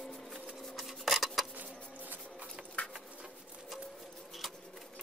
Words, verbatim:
(no speech)